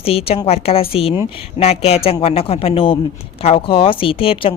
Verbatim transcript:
ศรีจังหวัดกาฬสินธุ์นาแกจังหวัดนครพนมเขาค้อสีเทพจัง